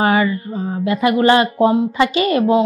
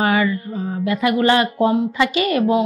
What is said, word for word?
আর ব্যথাগুলা কম থাকে এবং